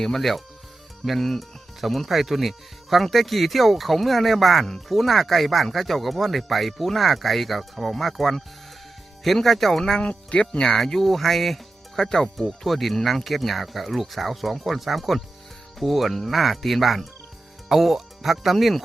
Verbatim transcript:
มันแล้วมันสมุนไพรตัวนี้ครั้งแต่กี่เที่ยวเขาเมื่อในบ้านผู้หน้าไก่บ้านข้าเจ้ากับพ่อได้ไปผู้หน้าไก่กับเขามาก่อนเห็นข้าเจ้านั่งเก็บหญ้าอยู่ให้ข้าเจ้าปลูกทั่วดินนั่งเก็บหญ้ากับลูกสาวสองคนสามคนผู้หน้าตีนบ้านเอาผักตำนิน